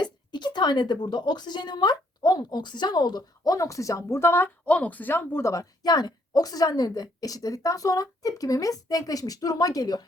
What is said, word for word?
iki tane de burada oksijenim var. on oksijen oldu. on oksijen burada var. on oksijen burada var. Yani oksijenleri de eşitledikten sonra tepkimemiz denkleşmiş duruma geliyor.